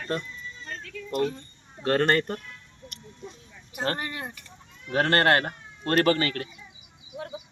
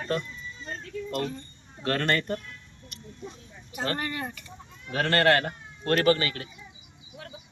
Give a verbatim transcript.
पाऊस घर नाही तर घर नाही राहायला. वरी बघ ना इकडे.